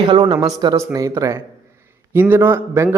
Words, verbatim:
hello ನಮಸ್ಕಾರ ಸ್ನೇಹಿತರೆ, ಇಂದಿನ ಬೆಂಗಳೂರು